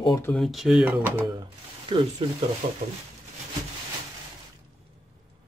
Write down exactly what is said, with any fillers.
Ortadan ikiye yarıldı. Göğsü bir tarafa atalım.